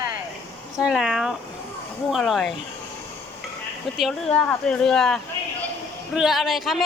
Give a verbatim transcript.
ใช่แล้วกุ้งอร่อยก๋วยเตี๋ยวเรือค่ะก๋วยเตี๋ยวเรือเรืออะไรคะแม่